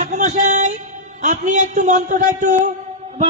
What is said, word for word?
মশাই আপনি একটু মন্ত্রটা একটু